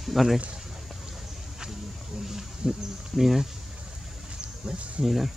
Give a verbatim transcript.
Bạn này. Đi này. Đi này.